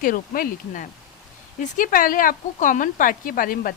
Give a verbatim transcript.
के रूप में लिखना है। इसके पहले आपको कॉमन पार्ट के बारे में